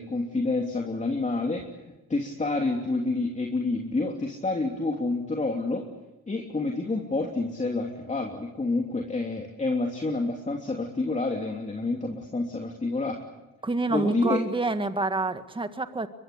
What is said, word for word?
confidenza con l'animale, testare il tuo equilibrio, testare il tuo controllo e come ti comporti in sella al cavallo, che comunque è, è un'azione abbastanza particolare ed è un allenamento abbastanza particolare. Quindi non mi conviene barare, cioè c'è qualcosa